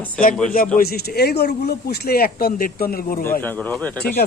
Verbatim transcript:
Black Bengal বৈশিষ্ট্য। এই গরুগুলো পুষলে এক টন দেড় টনের গরু হয়, ঠিক আছে।